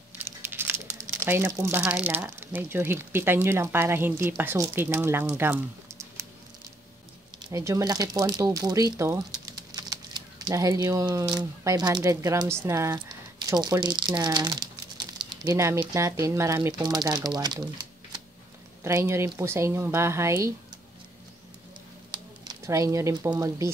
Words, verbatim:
Kayo na pong bahala. Medyo higpitan nyo lang para hindi pasukin ng langgam. Medyo malaki po ang tubo rito. Dahil yung five hundred grams na chocolate na ginamit natin, marami pong magagawa dun. Try nyo rin po sa inyong bahay. Try nyo rin pong mag